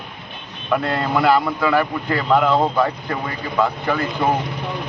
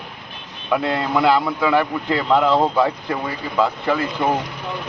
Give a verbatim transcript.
અને મને આમંત્રણ આપ્યું છે. મારા આવો ભાગ છે, હું એક ભાગશાળી છું.